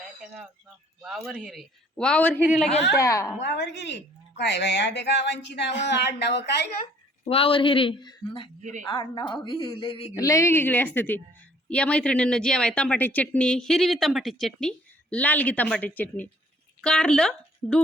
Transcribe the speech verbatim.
वावर हिरे वावर हिरीला गेलत्या वावर हिरी काय बाई आधी गावांची नाव आडनाव काय ग वावर हिरे आडनाव लय वेगळी असते ती. या मैत्रिणींना जेवाय टमाट्याची चटणी हिरवी टमाट्याची चटणी लालगी टमाट्याची चटणी कारलं